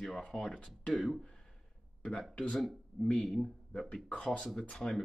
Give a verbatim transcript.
are harder to do, but that doesn't mean that because of the time